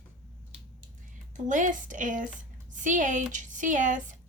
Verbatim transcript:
The list is C H, C S,